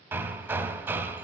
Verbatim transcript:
(no speech)